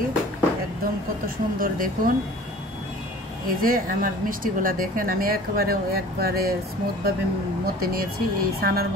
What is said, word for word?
একদম কত সুন্দর দেখুন। এই যে আমার মিষ্টিগুলা দেখেন, আমি একবারে একবারে স্মুথভাবে মতে নিয়েছি এই ছানার